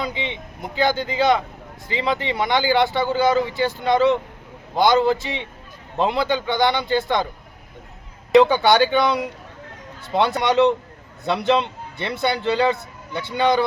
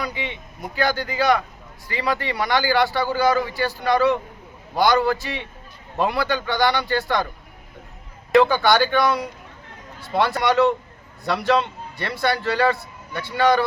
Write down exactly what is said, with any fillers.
ముఖ్య అతిథిగా శ్రీమతి మనాలి రాజ్ ఠాకూర్ గారు విచ్చేస్తున్నారు. వారు వచ్చి బహుమతులు ప్రదానం చేస్తారు. ఈ యొక్క కార్యక్రమం స్పాన్సర్లు జంజం జెమ్స్ అండ్ జ్యువెలర్స్, లక్ష్మీనగర్